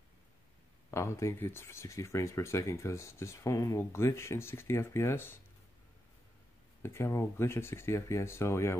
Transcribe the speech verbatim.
I don't think it's sixty frames per second because this phone will glitch in sixty F P S. The camera will glitch at sixty F P S, so yeah.